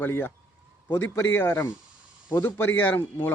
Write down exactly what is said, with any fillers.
வழியாக பொதுப்பரிகாரம் பொதுப்பரிகாரம் மூலம்